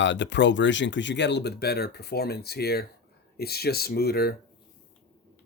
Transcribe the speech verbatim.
uh, the Pro version because you get a little bit better performance here. It's just smoother.